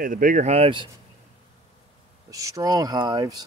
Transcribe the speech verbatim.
Okay, the bigger hives, the strong hives,